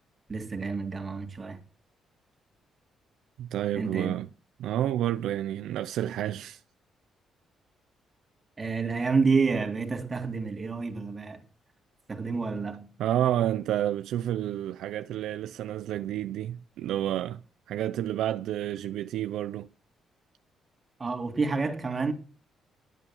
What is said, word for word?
لسه جاي من الجامعة من شوية. طيب انت و... ايه؟ اهو برضه يعني نفس الحال. آه، الأيام دي بقيت أستخدم ال إيه آي بغباء. تستخدمه ولا لأ؟ اه انت بتشوف الحاجات اللي هي لسه نازلة جديد دي، اللي هو حاجات اللي بعد جي بي تي برضه. اه، وفي حاجات كمان